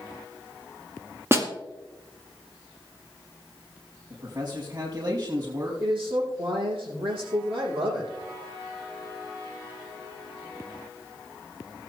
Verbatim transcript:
The professor's calculations work. It is so quiet and restful that I love it.